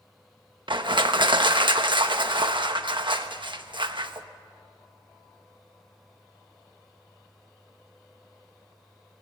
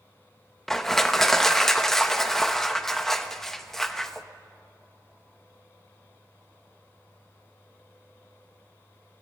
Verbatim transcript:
(no speech)